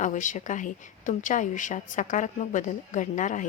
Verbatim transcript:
आवश्यक आहे. तुमच्या आयुष्यात सकारात्मक बदल घडणार आहे.